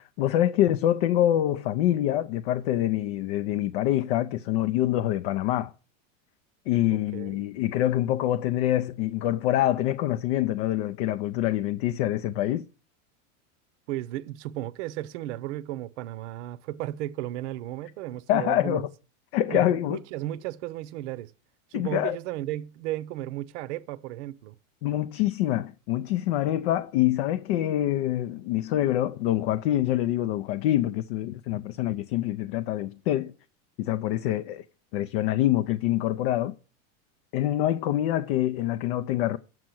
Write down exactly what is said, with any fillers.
Vos sabés que yo tengo familia de parte de mi, de, de mi pareja que son oriundos de Panamá. Ok. Y, y creo que un poco vos tendrías incorporado, tenés conocimiento, ¿no? De lo que es la cultura alimenticia de ese país. Pues de- supongo que debe ser similar porque como Panamá fue parte de Colombia en algún momento, debemos tener Claro, algunas, mu- claro, muchas, muchas cosas muy similares. Supongo que ellos también de- deben comer mucha arepa, por ejemplo. muchísima, muchísima arepa. Y sabés que mi suegro, don Joaquín, yo le digo don Joaquín porque es, es una persona que siempre te trata de usted, quizá por ese eh, regionalismo que él tiene incorporado. Él no hay comida que, en la que no tenga arroz.